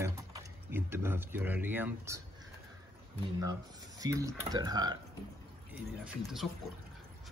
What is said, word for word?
inte behövt göra rent mina filter här i mina filtersockor.